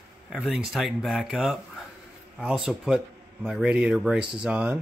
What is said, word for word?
Everything's tightened back up. I also put my radiator braces on.